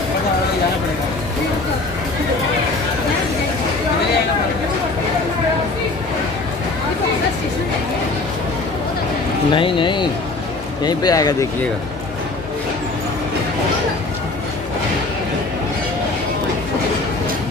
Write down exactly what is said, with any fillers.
जाना पड़ेगा। नहीं नहीं यहीं पे आएगा, देखिएगा।